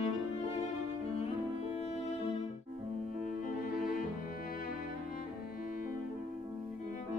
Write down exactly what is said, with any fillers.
(no speech)